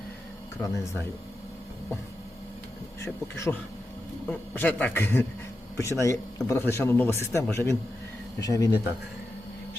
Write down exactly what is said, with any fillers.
Крани не знаю. О, ще поки що вже так починає брати нова система, вже він, вже він не так.